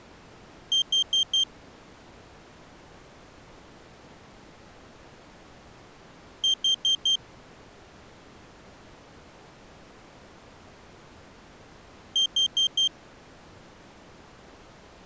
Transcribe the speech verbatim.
(no speech)